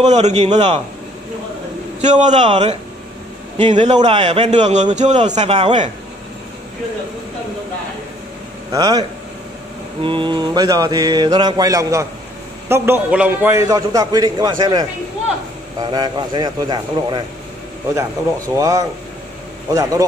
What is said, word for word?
Bao giờ được nhìn bao giờ? Chưa bao giờ đấy. Nhìn thấy lâu đài ở ven đường rồi mà chưa bao giờ xài vào ấy. Đấy. uhm, Bây giờ thì nó đang quay lồng rồi. Tốc độ của lồng quay do chúng ta quy định các bạn xem này. Và đây các bạn xem nha, tôi giảm tốc độ này. Tôi giảm tốc độ xuống. Tôi giảm tốc độ